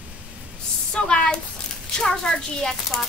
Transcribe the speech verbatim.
So guys, Charizard G X box.